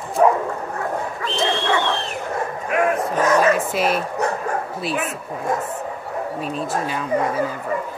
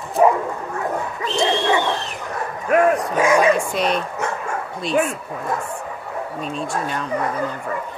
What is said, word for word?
So I want to say, please support us. We need you now more than ever.